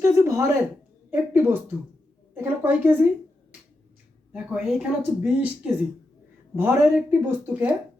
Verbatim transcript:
KG ভরের একটি বস্তু, এখানে কয় কেজি? দেখো এইখানে হচ্ছে বিশ কেজি ভরের একটি বস্তুকে